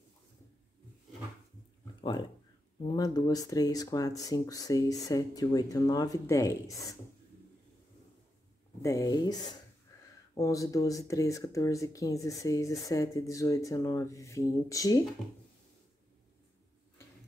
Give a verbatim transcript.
Olha, uma, duas, três, quatro, cinco, seis, sete, oito, nove, dez. Dez, onze, doze, treze, quatorze, quinze, dezesseis, dezessete, dezoito, dezenove, vinte.